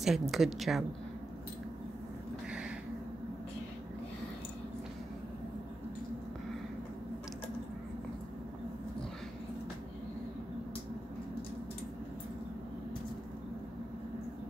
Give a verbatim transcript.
Said good job.